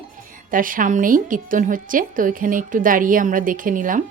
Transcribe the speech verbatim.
তার সামনেই কীর্তন হচ্ছে, তো এখানে একটু দাঁড়িয়ে আমরা দেখে নিলাম।